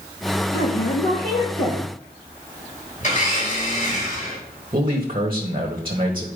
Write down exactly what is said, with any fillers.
We'll leave Carson out of tonight's